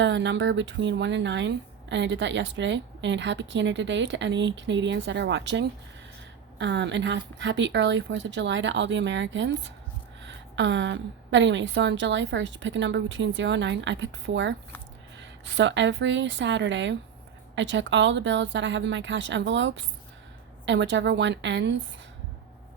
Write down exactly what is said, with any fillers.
a number between one and nine, and I did that yesterday. And happy Canada Day to any Canadians that are watching. Um, and ha- happy early fourth of July to all the Americans. Um, but anyway, so on July first, you pick a number between zero and nine. I picked four. So every Saturday, I check all the bills that I have in my cash envelopes, and whichever one ends